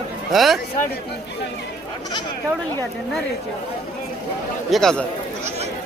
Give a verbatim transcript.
एक हजार